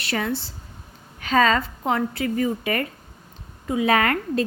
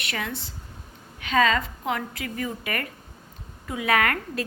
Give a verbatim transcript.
have contributed to land